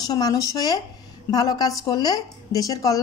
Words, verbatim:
মানুষ হয়ে ভালো কাজ করলে দেশের কল্যাণ